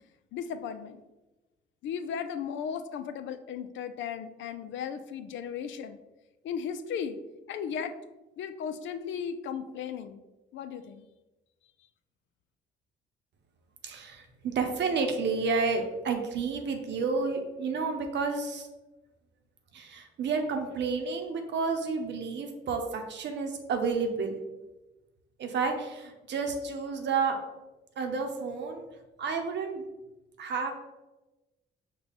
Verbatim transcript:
Disappointment. We were the most comfortable, entertained, and well fed generation in history, and yet we are constantly complaining. What do you think? Definitely, I agree with you, you know, because we are complaining because we believe perfection is available. If I just choose the other phone, I wouldn't have